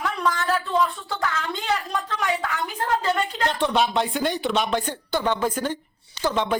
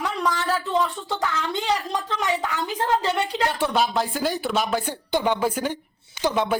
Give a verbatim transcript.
আমার মারা তো অসুস্থ, তা আমি একমাত্র মাই, আমি ছাড়া দেবে কি? তোর বাপ বাইছে নেই? তোর বাপ বাইছে? তোর বাপ বাইছে নেই? তোর বাপ